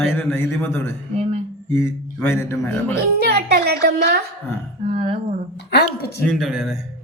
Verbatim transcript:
അതിലല്ല ഇതിമത്തോട് ഈ വയലറ്റ് നിന്റെ അവിടെയല്ലേ